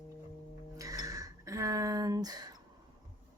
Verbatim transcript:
And